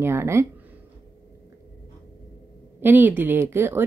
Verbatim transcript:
ഇനി ഇതിലേക്ക് ഒരു